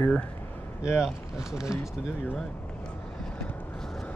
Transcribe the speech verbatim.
here. Yeah, that's what they used to do. You're right.